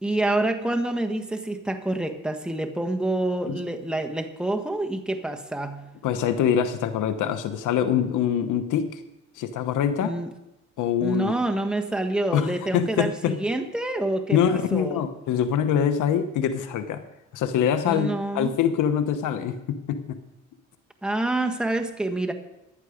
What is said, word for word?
Y ahora cuando me dice si está correcta, si le pongo, le- la, la escojo y qué pasa. Pues ahí te dirá si está correcta. O sea, te sale un, un, un tic si está Mm, correcta o un... No, no me salió. ¿Le tengo que dar siguiente o qué No, no, no, pasó? no. Se supone que le des ahí y que te salga. O sea, si le das al, al No. círculo no te sale. Ah, ¿sabes qué? Mira.